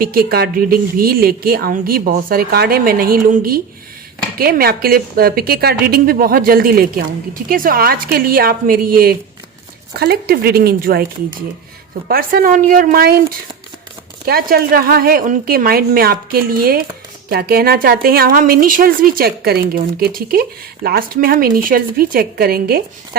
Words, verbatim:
पिके card reading भी लेके आऊंगी। बहुत सारे कार्ड है, मैं नहीं लूंगी, ठीक है। मैं आपके लिए पिके कार्ड रीडिंग भी बहुत जल्दी लेके आऊंगी, ठीक है। सो आज के लिए आप मेरी ये कलेक्टिव रीडिंग एंजॉय कीजिए। So person on your mind, क्या चल रहा है उनके माइंड में आपके लिए, क्या कहना चाहते हैं। हम इनिशियल्स भी चेक करेंगे उनके, ठीक है। लास्ट में हम इनिशियल्स भी चेक करेंगे